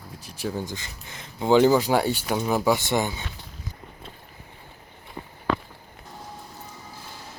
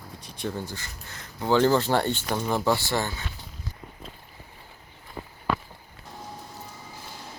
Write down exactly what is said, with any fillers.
Widzicie, więc już powoli można iść tam na basen.